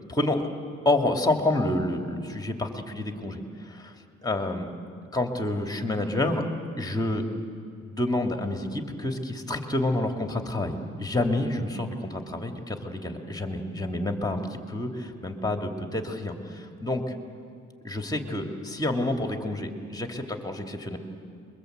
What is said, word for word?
Prenons hors sans prendre le le le sujet particulier des congés. Hem, quand, heu, je suis manager, je demande à mes équipes que ce qui est strictement dans leur contrat de travail. Jamais je ne sors du contrat de travail, du cadre légal. Jamais, jamais, même pas un petit peu, même pas de peut-être rien. Donc, je sais que si à un moment pour des congés, j'accepte un congé exceptionnel